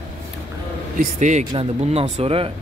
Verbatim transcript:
listeye eklendi. Bundan sonra